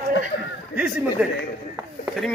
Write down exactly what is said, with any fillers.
Easy method.